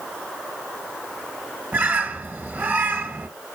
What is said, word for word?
(no speech)